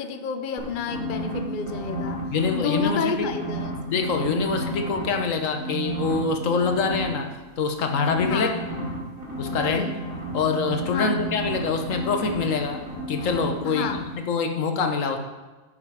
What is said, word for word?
City को भी अपना एक बेनिफिट मिल जाएगा, यूनि- दोनों का ही यूनिवर्सिटी फायदा है। देखो, यूनिवर्सिटी को क्या मिलेगा कि वो स्टॉल लगा रहे हैं ना, तो उसका भाड़ा भी हाँ मिलेगा, उसका वही। रेंट। और स्टूडेंट को हाँ क्या मिलेगा, उसमें प्रॉफिट मिलेगा कि चलो कोई हाँ को एक मौका मिला